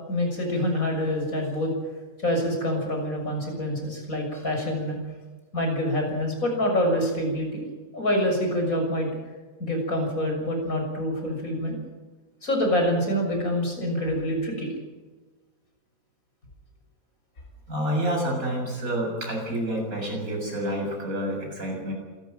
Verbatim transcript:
makes it even harder is that both choices come from you know consequences. Like passion might give happiness, but not always stability, while a secret job might give comfort, but not true fulfillment. So the balance, you know, becomes incredibly tricky. Uh, yeah, sometimes uh, I feel like passion gives a life uh, excitement,